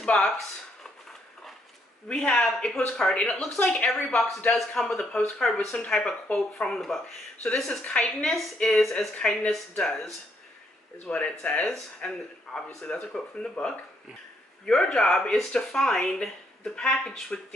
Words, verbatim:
box we have a postcard, and it looks like every box does come with a postcard with some type of quote from the book. So this is kindness is as kindness does, is what it says, and obviously that's a quote from the book. Your job is to find the package with